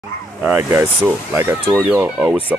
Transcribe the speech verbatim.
Alright guys, so like I told you, I always